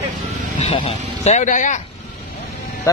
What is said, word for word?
Saya udah ya.